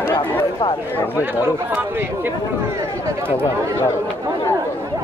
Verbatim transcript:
Baru, baru. Coba, coba.